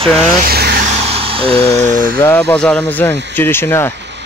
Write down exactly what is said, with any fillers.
e, və bazarımızın girişinə